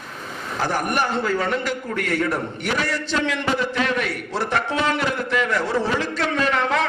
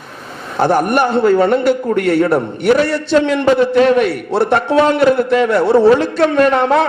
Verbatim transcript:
அது அல்லாஹுவை வணங்கக்கூடிய இடம். இறையச்சம் என்பது தேவை, ஒரு தக்வாங்கிறது தேவை, ஒரு ஒழுக்கம் வேணாமா?